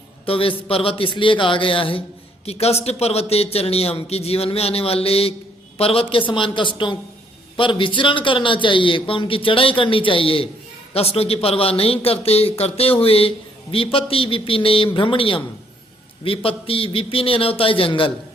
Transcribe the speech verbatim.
तो वे पर्वत इसलिए कहा गया है कि कष्ट पर्वते चरणीयम, कि जीवन में आने वाले पर्वत के समान कष्टों पर विचरण करना चाहिए, पर उनकी चढ़ाई करनी चाहिए। कष्टों की परवाह नहीं करते करते हुए विपत्ति विपिने भ्रमणीयम, विपत्ति विपिने न होता है जंगल,